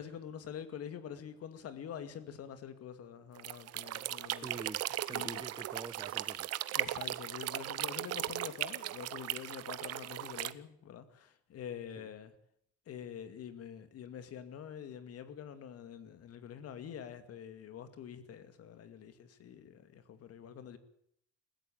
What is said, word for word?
Cuando uno sale del colegio, parece que cuando salió ahí se empezaron a hacer cosas. Ahora, sí, servicios que todo se hace un poco. Exacto, sí, no sé qué pasó a mi papá, porque yo y mi papá trabajamos en el colegio, ¿verdad? Eh, eh, y, me, y él me decía, no, y en mi época no, no, en, en el colegio no había esto, y vos tuviste eso, ¿verdad? Yo le dije, sí, viejo, pero igual cuando yo